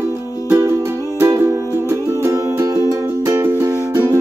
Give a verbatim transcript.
(no speech)